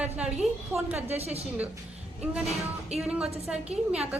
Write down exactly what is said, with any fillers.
అట్లా అడిగి phone cut చేసేసిండు. ఇంకా నేను ఈవినింగ్ వచ్చేసరికి మీ అక్క